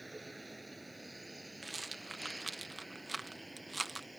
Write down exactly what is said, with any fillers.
(no speech)